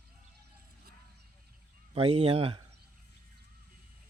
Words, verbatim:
ไปยังอ่ะ